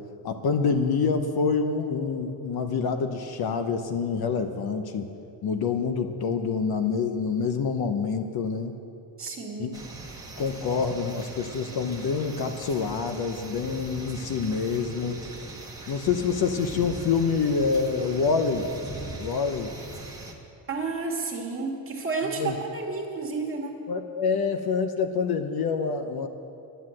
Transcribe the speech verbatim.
A pandemia foi um- um- uma virada de chave assim relevante, mudou o mundo todo na me- no mesmo momento, né? E Sim. concordo, as pessoas estão bem encapsuladas, bem em si mesmo. Não sei se você assistiu um filme, é, Wall-E. Wall-E. Ah, sim. Que foi antes da pandemia, inclusive, né? É, foi antes da pandemia, uma, uma